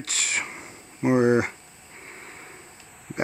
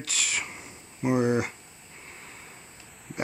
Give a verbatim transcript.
It's more